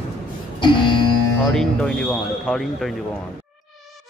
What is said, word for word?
thirteen twenty-one, thirteen twenty-one.